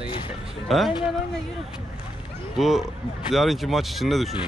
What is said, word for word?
He? Bu yarınki maç için ne düşünüyorsun?